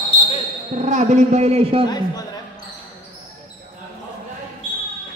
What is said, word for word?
Traveling violation.